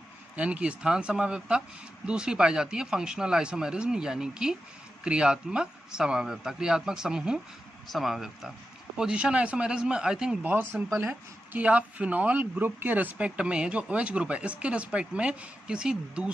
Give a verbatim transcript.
यानी कि स्थान समावयवता। दूसरी पाई जाती है फंक्शनल आइसोमेरिज्म यानी कि क्रियात्मक समावयवता, क्रियात्मक समूह समावयवता। पोजीशन आइसोमेरिज्म आई थिंक बहुत सिंपल है कि आप फिनॉल ग्रुप के रिस्पेक्ट में जो OH ग्रुप है इसके रिस्पेक्ट में किसी दूसरे